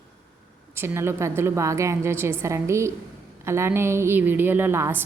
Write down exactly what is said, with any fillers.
చిన్నలు పెద్దలు బాగా ఎంజాయ్ చేశారండి. అలానే ఈ వీడియోలో లాస్ట్